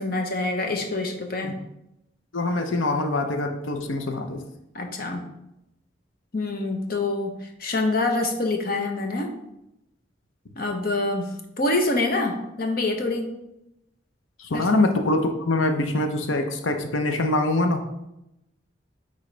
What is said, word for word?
सुनना चाहेगा इश्क इश्क पे? तो हम ऐसी नॉर्मल बातें कर तो उसी में सुना दो। अच्छा। हम्म तो श्रृंगार रस पे लिखा है मैंने। अब पूरी सुनेगा, लंबी है थोड़ी। सुना ना, मैं टुकड़ों टुकड़ों में मैं बीच में तुझसे इसका एक्सप्लेनेशन मांगूंगा ना।